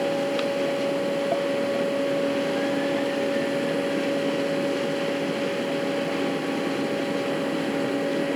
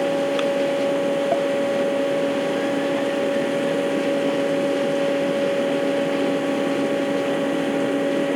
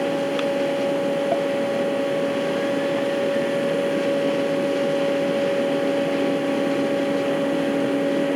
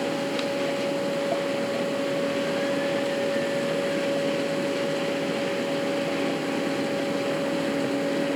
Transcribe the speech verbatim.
(no speech)